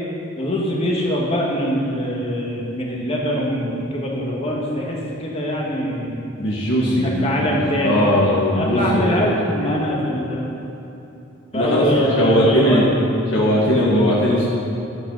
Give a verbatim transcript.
الرز بيشرب بقى من من اللبن ومن الكبد والربان، تحس كده يعني بالجوسي في عالم تاني. اه اطلع انا في شوقتني شوقتني وجوعتني.